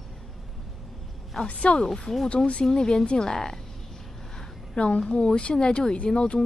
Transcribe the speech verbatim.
啊，校友服务中心那边进来，然后现在就已经到中。